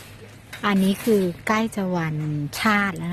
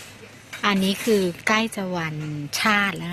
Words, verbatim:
อันนี้คือใกล้จะวันชาติแล้ว